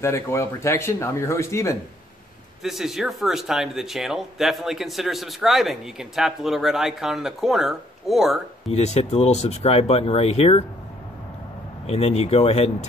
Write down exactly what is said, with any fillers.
Synthetic Oil Protection. I'm your host, Eben. If this is your first time to the channel, definitely consider subscribing. You can tap the little red icon in the corner, or you just hit the little subscribe button right here, and then you go ahead and